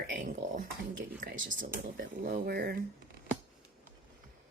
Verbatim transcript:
angle and get you guys just a little bit lower.